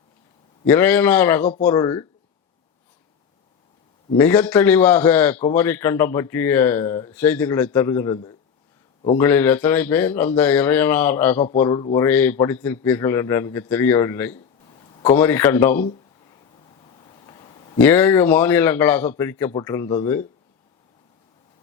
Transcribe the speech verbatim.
இறையனார் அகப்பொருள் மிக தெளிவாக குமரிக்கண்டம் பற்றிய செய்திகளை தருகிறது. உங்களில் எத்தனை பேர் அந்த இறையனார் அகப்பொருள் உரையை படித்திருப்பீர்கள் என்று எனக்கு தெரியவில்லை. குமரிக்கண்டம் ஏழு மாநிலங்களாக பிரிக்கப்பட்டிருந்தது.